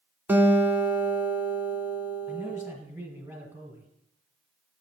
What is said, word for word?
I noticed that he greeted me rather coldly.